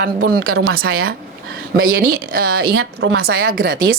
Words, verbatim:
pun ke rumah saya. Mbak Yeni uh, ingat rumah saya gratis,